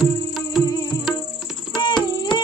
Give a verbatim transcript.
(no speech)